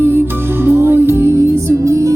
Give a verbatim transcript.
Бої